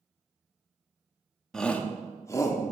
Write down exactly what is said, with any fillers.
(no speech)